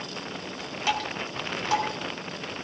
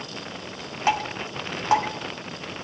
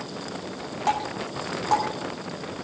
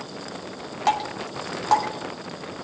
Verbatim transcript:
(no speech)